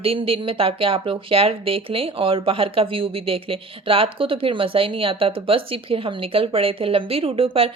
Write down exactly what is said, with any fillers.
दिन दिन में, ताकि आप लोग शहर देख लें और बाहर का व्यू भी देख लें। रात को तो फिर मज़ा ही नहीं आता, तो बस जी फिर हम निकल पड़े थे लंबी रूटों पर।